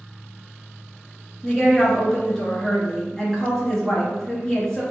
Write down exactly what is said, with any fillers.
Negeryov opened the door hurriedly, and called to his wife, with whom he had so